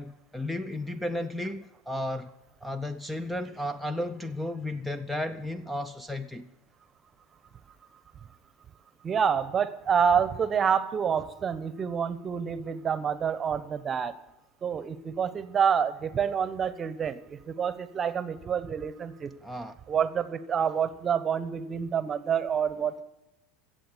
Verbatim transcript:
live independently, or uh, the children are allowed to go with their dad in our society. Yeah, but uh, also they have two options if you want to live with the mother or the dad. So it's because it's the depend on the children. It's because it's like a mutual relationship. Ah, What's the bit- uh, what's the bond between the mother or what